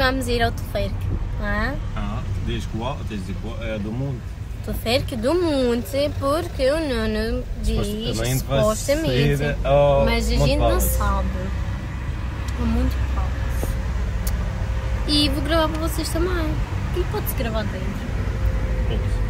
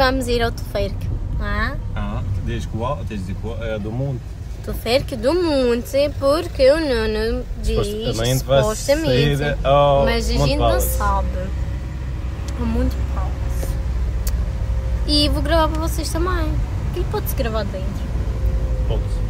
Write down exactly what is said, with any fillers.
Camiseira o Tuferque, ah? Ah, diz qua, diz de qua, é do mundo. Tuferque do mundo, porque o Nuno diz supostamente, mas a gente não sabe. É muito falso. E vou gravar para vocês também. E pode-se gravar dentro. Pode.